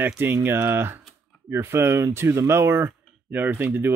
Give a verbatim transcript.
connecting uh, your phone to the mower, you know, everything to do